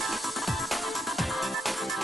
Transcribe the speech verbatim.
(no speech)